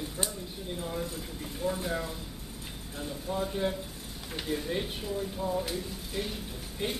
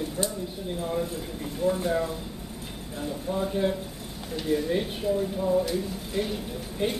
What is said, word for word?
currently sitting on it, which would be torn down, and the project would be an eight-story tall, eight, eight, eight